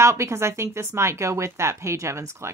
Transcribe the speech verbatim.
out because I think this might go with that Paige Evans collection.